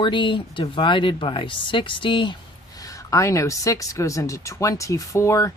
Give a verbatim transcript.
forty divided by sixty. I know six goes into twenty-four.